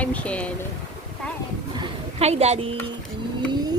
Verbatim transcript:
I'm Michelle. Hi. Hi, Daddy.